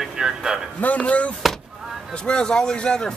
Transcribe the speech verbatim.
six zero seven. Moonroof, as well as all these other